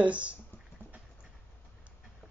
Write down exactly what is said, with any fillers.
this